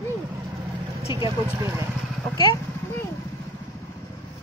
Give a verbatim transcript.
ठीक है, कुछ भी नहीं। ओके।